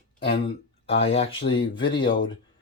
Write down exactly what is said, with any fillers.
and I actually videoed